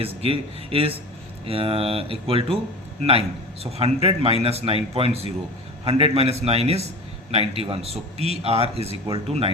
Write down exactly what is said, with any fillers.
is is uh, equal to nine. So one hundred minus nine point zero. one hundred minus nine is ninety-one. So P R is equal to nine.